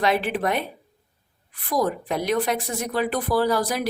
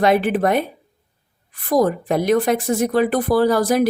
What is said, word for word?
divided by four. Value of x is equal to four thousand